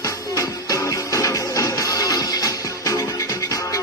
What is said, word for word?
(no speech)